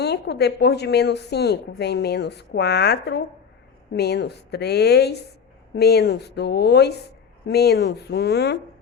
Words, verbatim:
cinco, depois de menos cinco vem menos quatro, menos três, menos dois, menos um,